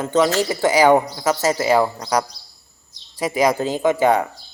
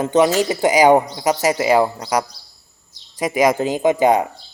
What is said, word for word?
ส่วนตัวนี้เป็นตัว L นะครับไส้ตัว L นะครับไส้ตัว L ตัวนี้ก็จะ